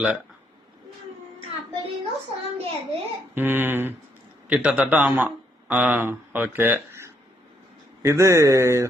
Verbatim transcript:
கிட்டத்தட்ட ஆமா. ஓகே, இது